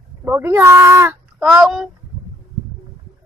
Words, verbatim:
Bộ Kiến Hoa. Không.